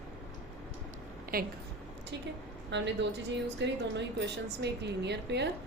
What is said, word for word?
Egg. ठीक है, हमने दो चीज़ें यूज़ करी, दोनों ही क्वेश्चंस में एक लीनियर पेयर